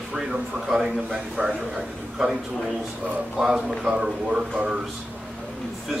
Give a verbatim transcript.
Freedom for cutting and manufacturing. I can do cutting tools, uh, plasma cutter, water cutters,